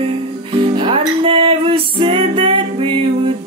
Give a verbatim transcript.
I never said that we would